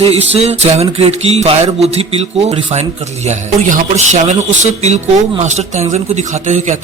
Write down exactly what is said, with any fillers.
इस seven grade की fire बुद्धि पिल को रिफाइन कर लिया है। और यहाँ पर सेवन उस पिल को मास्टर तेंगजेन को दिखाते हुए कहता